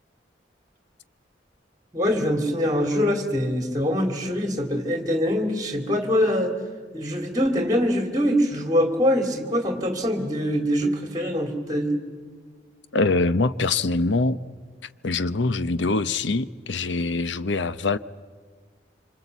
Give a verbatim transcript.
Ouais, je viens de finir un jeu là, c'était c'était vraiment une tuerie, il s'appelle Elden Ring. Je sais pas, toi, euh, les jeux vidéo, t'aimes bien les jeux vidéo et tu joues à quoi et c'est quoi ton top cinq de- des jeux préférés dans toute ta vie? Euh, moi, personnellement, je joue aux jeux vidéo aussi. J'ai joué à Valorant